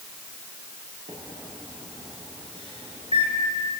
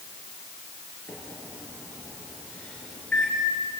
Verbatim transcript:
(no speech)